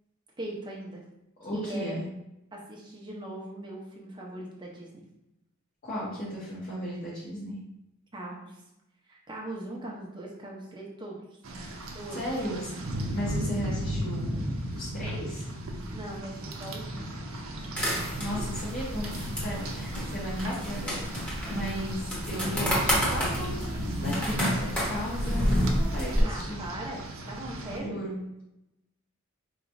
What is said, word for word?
feito ainda, O que é quê? assistir de novo o meu filme favorito da Disney. Qual que é teu filme favorito da Disney? Carros. Carros um, Carros dois, Carros três, todos. Eu amo. Sério? Mas você já assistiu os três? Não, vai ser só o um. Nossa, sabia que eu... Pera, você vai me bater. Mas eu vou daqui pra casa. Aí eu já Ah, assisti. para. Tá não, sério? Juro.